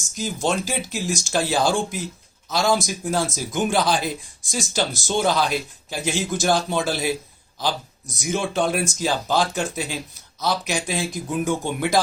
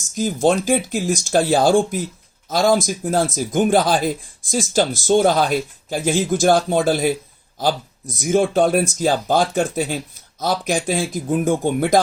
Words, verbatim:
की वांटेड की लिस्ट का ये आरोपी आराम से इत्मीनान से घूम रहा है, सिस्टम सो रहा है। क्या यही गुजरात मॉडल है? आप जीरो टॉलरेंस की आप बात करते हैं, आप कहते हैं कि गुंडों को मिटा